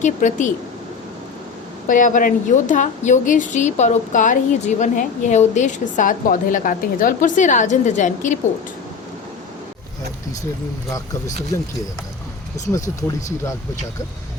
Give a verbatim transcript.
के प्रति पर्यावरण योद्धा योगेश जी परोपकार ही जीवन है, यह उद्देश्य के साथ पौधे लगाते हैं। जबलपुर से राजेंद्र जैन की रिपोर्ट। तीसरे दिन राख का विसर्जन किया जाता है, उसमें से थोड़ी सी राख बचाकर